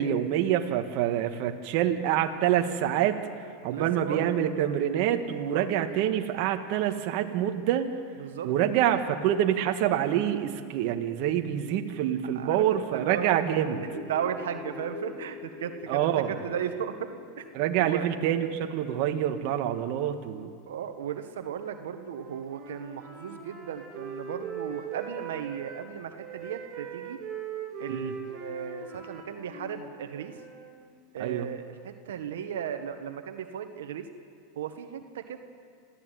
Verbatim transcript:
يوميه فتشال قعد ثلاث ساعات عقبال ما بيعمل التمرينات ورجع تاني، فقعد ثلاث ساعات مده ورجع، فكل ده بيتحسب عليه يعني زي بيزيد في في الباور، فرجع جامد. ده اول حاجه فاهم كده اه رجع ليفل تاني وشكله اتغير وطلع له عضلات و... اه ولسه بقول لك برضو هو كان محظوظ جدا ان برضو قبل ما ي... قبل ما الحته ديت تيجي ال... ساعه لما كان بيحارب اغريس. ايوه الحته اللي هي لما كان بيفايت اغريس هو في حته كده